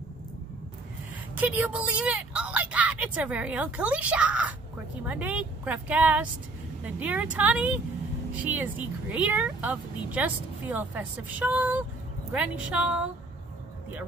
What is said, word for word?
Can you believe it? Oh my God, it's our very own Kalisha! Quirky Monday, Craftcast, Nadira Tani. She is the creator of the Just Feel Festive shawl, Granny shawl,